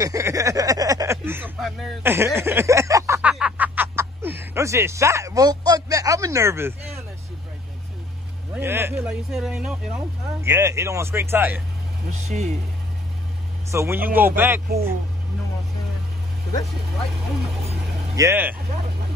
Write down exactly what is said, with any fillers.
My nerves. Don't shit shot. Well, fuck that. I'm nervous. Damn, that shit right there too. Ram yeah. Up here, like you said, it ain't no, it on tire. Yeah, it on a straight tire. Well, shit. So when you I go back, pool, you know what I'm saying? Cause that shit right on the. Yeah.